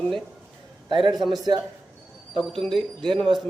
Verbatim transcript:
thyroid సమస్య తగ్గుతుంది, జీర్ణ వ్యవస్థ